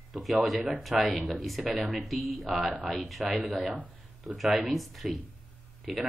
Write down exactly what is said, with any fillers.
तो क्या हो जाएगा ट्राई एंगल। इससे पहले हमने टी आर आई ट्राई लगाया तो ट्राई मीन्स थ्री, ठीक है ना।